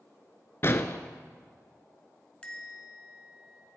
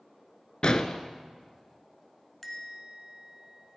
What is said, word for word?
(no speech)